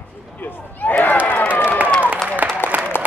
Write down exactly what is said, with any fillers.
Jest.